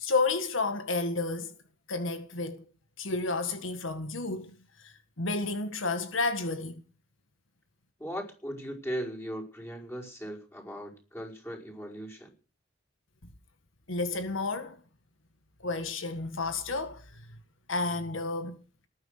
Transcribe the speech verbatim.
Stories from elders connect with curiosity from youth, building trust gradually. What would you tell your younger self about cultural evolution? Listen more, question faster, and um,